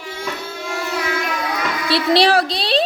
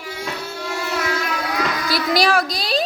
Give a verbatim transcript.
कितनी होगी?